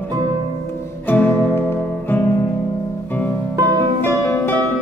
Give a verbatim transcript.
(no speech)